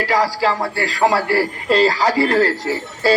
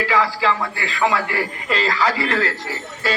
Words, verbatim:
এটা আজকে আমাদের সমাজে এই হাজির হয়েছে।